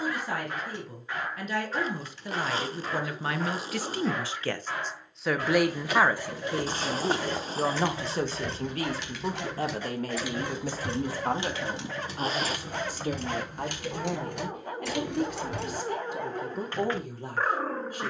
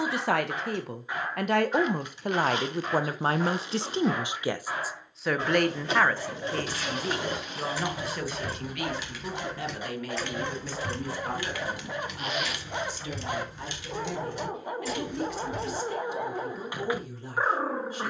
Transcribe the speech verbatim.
beside a table, and I almost collided with one of my most distinguished guests, Sir Blaydon Harrison, K C B. You're not associating these people, whoever they may be, with Mister and Miss Bundercombe. I answered sternly. I declare you, and it looks like a all you like. She